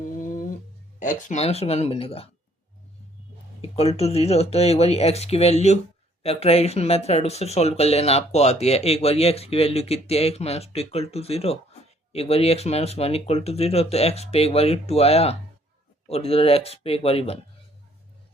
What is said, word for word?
X minus one बनेगा equal to zero. तो एक बार एक्स की वैल्यू फैक्टराइजेशन मेथड उससे सॉल्व कर लेना आपको आती है। एक बार एक्स की वैल्यू कितनी है, x minus two equal to zero, एक बार x minus one equal to zero. तो एक्स पे एक बार टू आया और इधर एक्स पे एक बार वन।